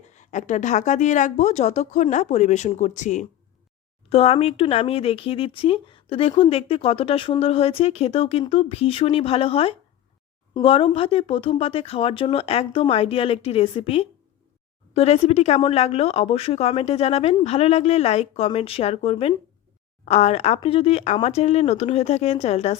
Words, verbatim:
একটা ঢাকা দিয়ে রাখবো যতক্ষণ না পরিবেশন করছি। তো আমি একটু নামিয়ে দেখিয়ে দিচ্ছি। তো দেখুন দেখতে কতটা সুন্দর হয়েছে, খেতেও কিন্তু ভীষণই ভালো হয়। গরম ভাতে প্রথম পাতে খাওয়ার জন্য একদম আইডিয়াল একটি রেসিপি। তো রেসিপিটি কেমন লাগলো অবশ্যই কমেন্টে জানাবেন। ভালো লাগলে লাইক কমেন্ট শেয়ার করবেন। আর আপনি যদি আমার চ্যানেলে নতুন হয়ে থাকেন চ্যানেলটা